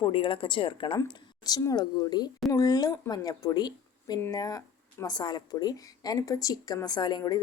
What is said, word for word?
പൊടികളൊക്കെ ചേർക്കണം. പച്ചമുളക് പൊടി, നുള്ളു മഞ്ഞൾപ്പൊടി, പിന്നെ മസാലപ്പൊടി. ഞാനിപ്പോൾ ചിക്കൻ മസാലയും കൂടി